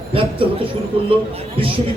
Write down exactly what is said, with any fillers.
ব্যর্থ হতে শুরু করলো। বিশ্ববিদ্যালয়